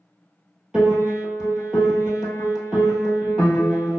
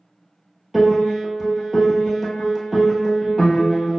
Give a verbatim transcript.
(no speech)